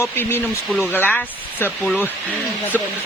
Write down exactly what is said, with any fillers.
Kopi minum sepuluh gelas, sepuluh